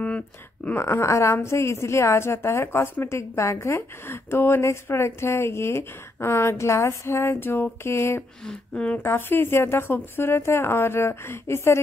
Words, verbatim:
आराम से इजीली आ जाता है। कॉस्मेटिक बैग है। तो नेक्स्ट प्रोडक्ट है ये ग्लास है जो कि काफ़ी ज़्यादा खूबसूरत है और इस तरह